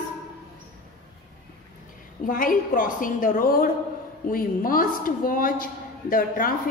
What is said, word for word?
While crossing the road, we must watch the traffic